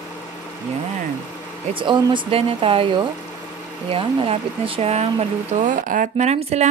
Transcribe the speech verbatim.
Yan. It's almost done na tayo. Yan, malapit na siyang maluto. At maraming salamat.